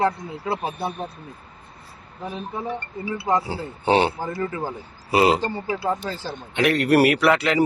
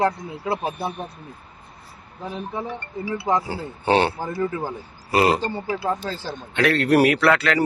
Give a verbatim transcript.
ప్లాట్లు ఉన్నాయి, ఇక్కడ పద్నాలుగు ప్లాట్లు ఉన్నాయి, దాని వెనకాల ఎనిమిది ప్లాట్లు ఉన్నాయి మా రిలేటివ్ వాళ్ళకి, మొత్తం ముప్పై ప్లాట్లు వేశారు. అంటే ఇవి మీ ప్లాట్లు